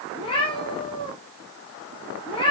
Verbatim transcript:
(no speech)